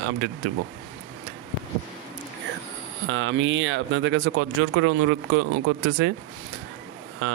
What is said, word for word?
Update দেব। আমি আপনাদের কাছে কতজোর করে অনুরোধ করতেছি,